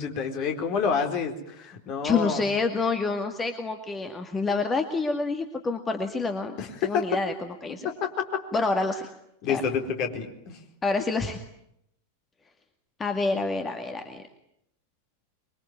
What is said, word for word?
ochenta y oye, ¿cómo lo haces? Yo no No. sé, no, yo no sé, como que la verdad es que yo lo dije fue como por decirlo, ¿no? No tengo ni idea de cómo cayó ese. Bueno, ahora lo sé. Ya, Listo, te toca a ti. ahora sí lo sé. A ver, a ver, a ver, a ver.